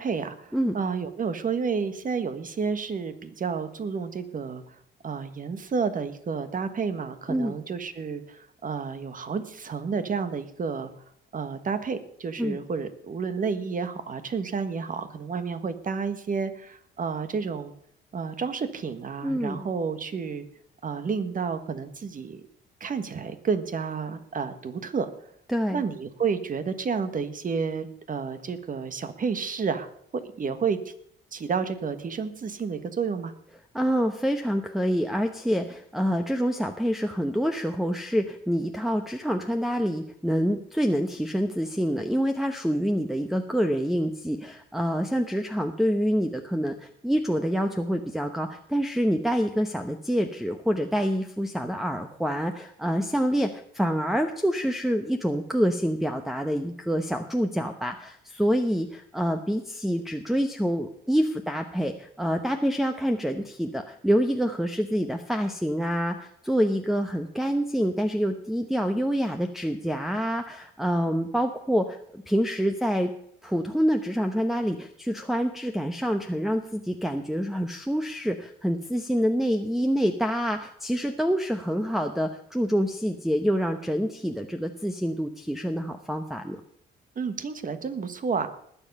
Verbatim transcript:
配啊，嗯。呃，有没有说因为现在有一些是比较注重这个，呃，颜色的一个搭配嘛，可能嗯。就是，呃，有好几层的这样的一个，呃，搭配。就是嗯。或者无论内衣也好啊，衬衫也好，可能外面会搭一些，呃，这种，呃，装饰品啊，然嗯。后去，呃，令到可能自己看起来更加，呃，独特。那对。你会觉得这样的一些，呃，这个小配饰啊，会也会提起到这个提升自信的一个作用吗？啊，非常可以。而且，呃，这种小配饰很多时候是你一套职场穿搭里能最能提升自信的，因为它属于你的一个个人印记。呃，像职场对于你的可能衣着的要求会比较高，但是你戴一个小的戒指，或者戴一副小的耳环，呃，项链，反而就是是一种个性表达的一个小注脚吧。所以，呃，比起只追求衣服搭配，呃，搭配是要看整体的，留一个合适自己的发型啊，做一个很干净，但是又低调优雅的指甲啊，呃，包括平时在普通的职场穿搭里去穿质感上乘，让自己感觉很舒适、很自信的内衣内搭啊，其实都是很好的注重细节，又让整体的这个自信度提升的好方法呢。嗯，听起来真不错啊。